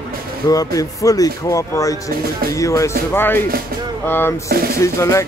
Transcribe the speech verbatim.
who have been fully cooperating with the U S of A um, since his election.